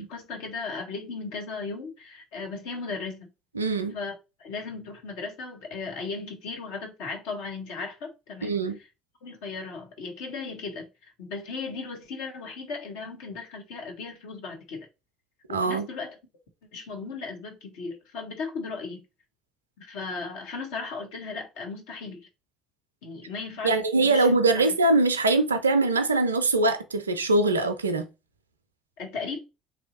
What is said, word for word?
قصة كده قابلتني من كذا يوم، آآ بس هي مُدرِّسة، إمم. فلازم تروح مدرسة وب آآ أيام كتير وعدد ساعات طبعًا أنتِ عارفة، تمام، إمم. هو بيخيّرها يا كده، يا كده، بس هي دي الوسيلة الوحيدة اللي هي ممكن تدخّل فيها بيها فلوس بعد كده، وفي نفس آه. الوقت مش مضمون لأسباب كتير، فبتاخد رأيي، ف فأنا الصراحة قُلت لها: "لأ، مستحيل، يعني ما ينفعش يعني تسيبي هي لو الشغل عن" مُدرِّسة مش هينفع تعمل مثلًا نُص وقت في الشغل أو كده. آآ تقريبًا